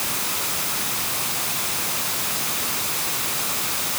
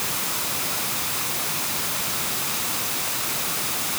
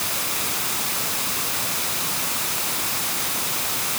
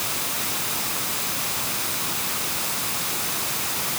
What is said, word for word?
(no speech)